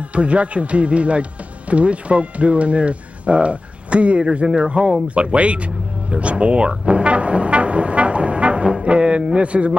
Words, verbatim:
projection T V like the rich folk do in their uh, theaters in their homes. But wait, there's more. And this is my